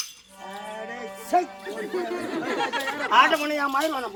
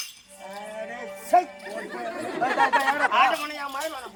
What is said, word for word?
ஆட்ட மணி என் மாதிரி